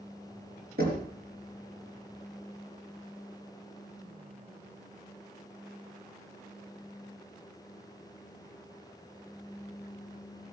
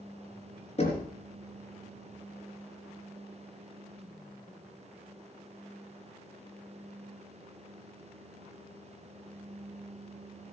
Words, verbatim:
(no speech)